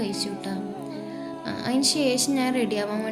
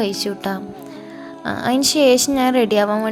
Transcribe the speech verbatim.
കഴിച്ചു കേട്ടോ. അതിന് ശേഷം ഞാൻ റെഡിയാവാൻ